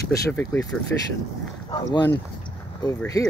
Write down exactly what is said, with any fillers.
specifically for fishing. The one over here